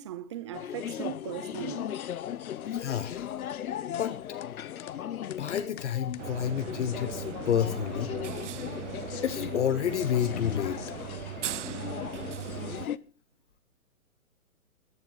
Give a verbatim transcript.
something affects a person. Yeah. But by the time climate change hits personally, it's already way too late.